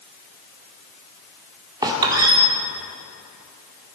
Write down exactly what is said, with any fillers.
(no speech)